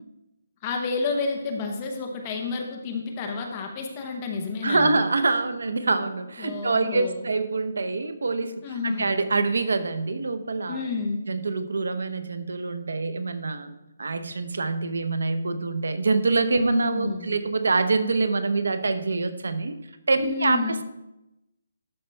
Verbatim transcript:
ఆ వేలో వెళ్తే బసెస్ ఒక టైం వరకు తింపి తర్వాత ఆపేస్తారంట నిజమేనా అండి? అవునండి. అవును. టోల్ ఓహో! గేట్స్ టైప్ ఉంటాయి. పోలీస్ అంటే ఆహా! అడ అడవి గదండీ! లోపల హ్మ్. జంతువులు, క్రూరమైన జంతువులుంటాయి. ఏమన్నా యాక్సిడెంట్స్ లాంటివి ఏమన్నా అయిపోతూ ఉంటాయి. జంతువులకేమన్నా ఓహో! అవ్వచ్చు, లేకపోతే ఆ జంతువులే మన మీద అటాక్ జేయొచ్చని టెన్‌కి హ్మ్. ఆపేస్తారు.